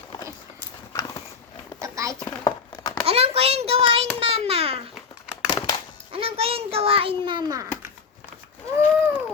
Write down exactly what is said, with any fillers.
Ito kahit ko. Alam ko yung gawain, Mama. Alam ko yung gawain, Mama.